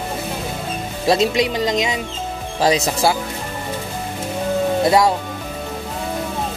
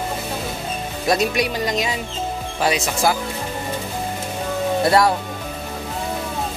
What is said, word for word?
Plug and play man lang yan. Pare, saksak. Na daw.